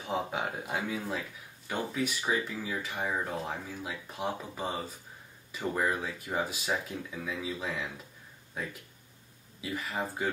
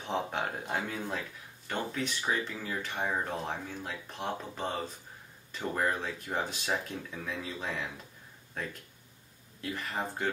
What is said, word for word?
pop at it. I mean, like, don't be scraping your tire at all. I mean, like, pop above to where, like, you have a second and then you land. Like, you have good